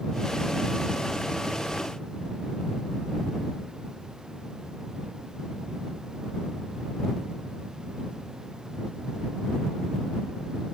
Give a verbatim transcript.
(no speech)